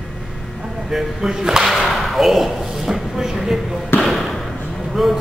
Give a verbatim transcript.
Then push your hip. Oh! When you push your hip, you'll